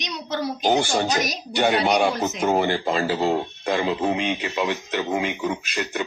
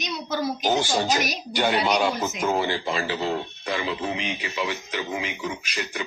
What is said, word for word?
ओ संजय, જ્યારે મારા પુત્રો અને પાંડવો ધર્મભૂમિ કે પવિત્ર ભૂમિ કુરુક્ષેત્ર